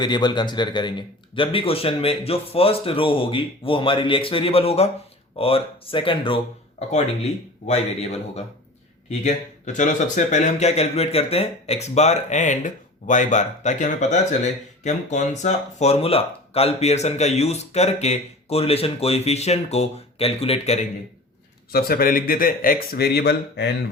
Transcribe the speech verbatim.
Variable consider करेंगे। जब भी क्वेश्चन में जो फर्स्ट रो होगी वो हमारे लिए एक्स वेरिएबल होगा और second row accordingly Y variable होगा। ठीक है, तो चलो सबसे पहले हम क्या कैलकुलेट करते हैं, एक्स बार एंड वाई बार, ताकि हमें पता चले कि हम कौन सा फॉर्मूला कार्ल पियर्सन का यूज करके कोरिलेशन कोएफिशिएंट को कैलकुलेट करेंगे। सबसे पहले लिख देते हैं एक्स वेरिएबल एंड